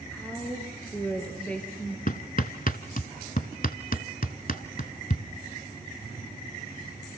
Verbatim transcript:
How good they smell.